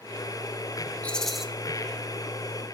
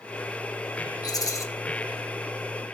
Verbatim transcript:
(no speech)